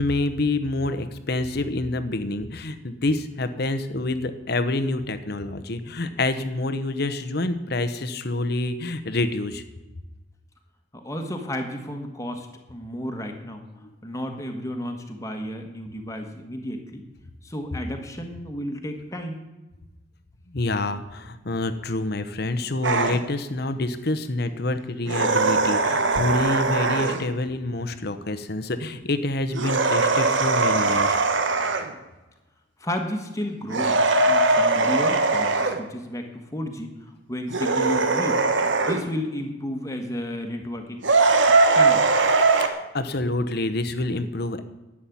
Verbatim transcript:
may be more expensive in the beginning. This happens with every new technology. As more users join, prices slowly reduce. Also, five G phone cost more right now. Not everyone wants to buy a new device immediately, so adoption will take time. Yeah, uh, true, my friend. So let us now discuss network reliability. four G is very stable in most locations. It has been tested for many years. five G still growing in some areas, but switches back to four G when signal is weak. This will improve as uh, networking expands. Absolutely, this will improve